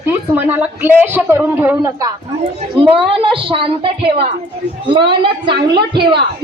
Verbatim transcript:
तीच मनाला क्लेश करून घेऊ नका. मन शांत ठेवा, मन चांगलं ठेवा.